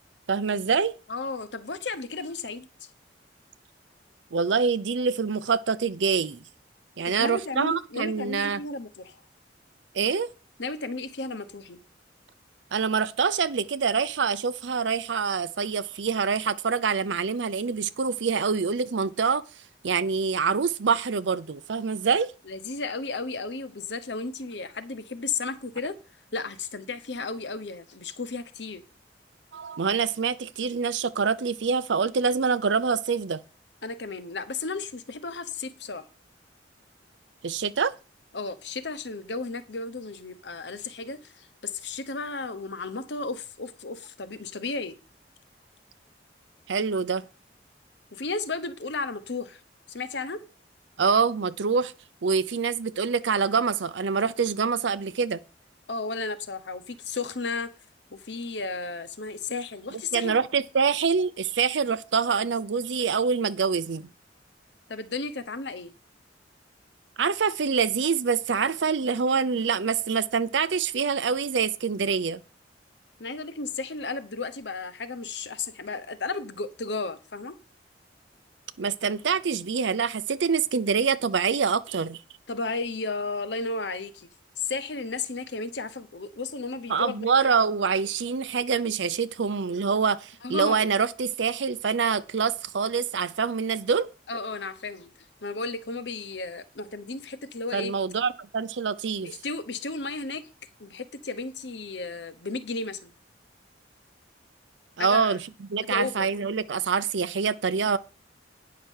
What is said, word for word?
فاهمة ازاي؟ اه، طب روحتي قبل كده بورسعيد؟ والله دي اللي في المخطط الجاي. يعني طب انا ناوي رحتها. تعملي ناوي كان تعملي ايه فيها لما تروحي؟ ايه. ناوي تعملي ايه فيها لما تروحي؟ انا ما رحتهاش قبل كده، رايحه اشوفها، رايحه اصيف فيها، رايحه اتفرج على معالمها، لان بيشكروا فيها قوي، يقولك منطقه يعني عروس بحر برضو. فاهمه ازاي؟ لذيذه قوي قوي قوي، وبالذات لو انت حد بيحب السمك وكده، لا هتستمتعي فيها قوي قوي، يعني بيشكوا فيها كتير. ما هو انا سمعت كتير ناس شكرت لي فيها، فقلت لازم انا اجربها الصيف ده. انا كمان، لا بس انا مش مش بحب اروحها في الصيف بصراحه. في الشتاء. اه، في الشتاء عشان الجو هناك برضه مش بيبقى ألذ حاجه. بس في الشتاء بقى ومع المطر، اوف اوف اوف، طبيعي مش طبيعي. حلو ده. وفي ناس برضه بتقول على مطروح، سمعتي عنها؟ اه مطروح. وفي ناس بتقولك على جمصة، انا ما روحتش جمصة قبل كده. اه، ولا انا بصراحه. وفي سخنه، وفي آه، اسمها إيه؟ الساحل، رحت بصي انا الساحل؟ رحت الساحل، الساحل رحتها انا وجوزي اول ما اتجوزنا. طب الدنيا كانت عامله ايه؟ عارفة في اللذيذ، بس عارفة اللي هو لا، بس ما استمتعتش فيها قوي زي اسكندرية. انا عايزه اقول لك ان الساحل قلب دلوقتي بقى حاجه مش احسن حاجه، بقى اتقلبت تج- تجاره، فاهمه؟ ما استمتعتش بيها، لا حسيت ان اسكندرية طبيعية اكتر. طبيعيه. الله ينور عليكي. الساحل الناس هناك يا بنتي عارفه، وصلوا ان هم بيجوا لك. مقفورة وعايشين حاجة مش عيشتهم، اللي هو اللي هو اه انا رحت الساحل فانا كلاس خالص، عارفاهم الناس دول. اه اه، انا عارفاهم. ما انا بقول لك هما بي معتمدين في حته اللي هو ايه. فالموضوع ما كانش لطيف. بيشتروا بيشتروا الميه هناك بحته يا بنتي ب مية جنيه مثلا. اه حاجه الفكرة هناك، حاجه عارفة اوفر. عايزة اقول لك اسعار سياحية بطريقة